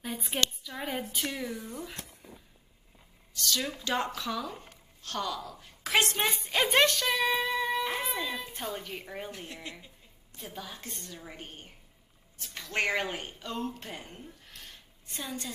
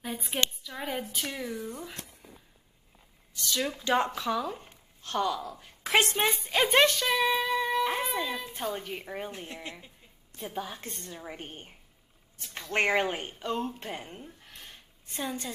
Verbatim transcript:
Let's get started to Souq dot com haul. Christmas edition! As I have told you earlier, the box is already squarely open. Sounds